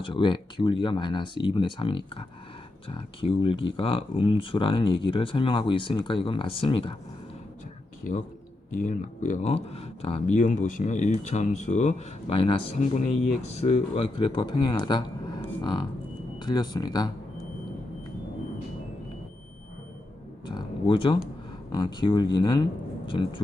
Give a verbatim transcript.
왜? 기울기가 마이너스 이분의 삼이니까. 자, 기울기가 음수라는 얘기를 설명하고 있으니까 이건 맞습니다. 자, 기억 이은 맞고요. 자, 미음 보시면 일차함수 마이너스 삼분의 이 엑스와 그래프가 평행하다. 아, 틀렸습니다. 자, 뭐죠? 어, 기울기는 지금 두